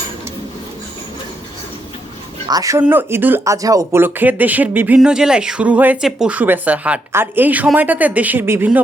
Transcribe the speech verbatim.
আসন্ন ঈদুল আজহা উপলক্ষে দেশের বিভিন্ন জেলায় শুরু হয়েছে পশু বেচার হাট। আর এই সময়টাতে দেশের বিভিন্ন